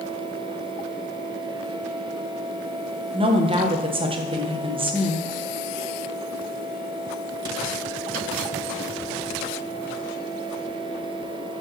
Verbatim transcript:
No one doubted that such a thing had been seen.